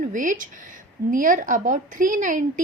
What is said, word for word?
which near about three ninety